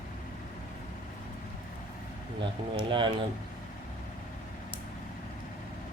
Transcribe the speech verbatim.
หลักหน่วยล่างครับ